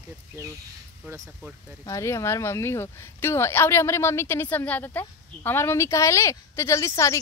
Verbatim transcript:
कर जरूर थोड़ा सपोर्ट करे। अरे हमारी मम्मी हो तू, अरे हमारी मम्मी तो नहीं समझा देता, हमारी मम्मी कहे ले तो जल्दी शादी